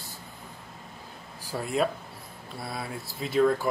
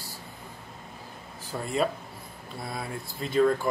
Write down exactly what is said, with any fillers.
So yep, and it's video recording.